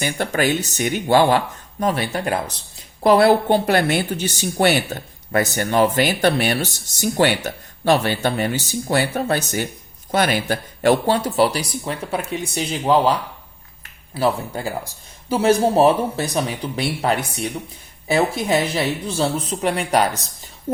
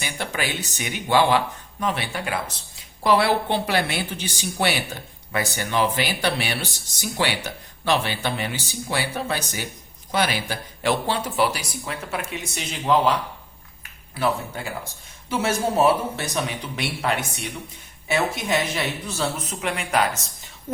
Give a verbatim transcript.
tenta para ele ser igual a noventa graus. Qual é o complemento de cinquenta? Vai ser noventa menos cinquenta. noventa menos cinquenta vai ser quarenta. É o quanto falta em cinquenta para que ele seja igual a noventa graus. Do mesmo modo, um pensamento bem parecido é o que rege aí dos ângulos suplementares.